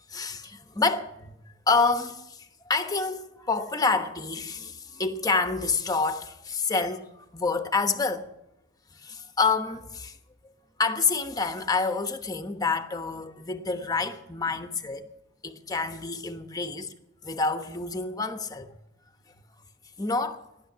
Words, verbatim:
But um, I think popularity it can distort self worth as well. Um, at the same time, I also think that uh, with the right mindset, it can be embraced without losing oneself. Not